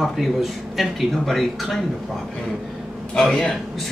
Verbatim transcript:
property was empty. Nobody claimed the property. Mm-hmm. Oh, yeah.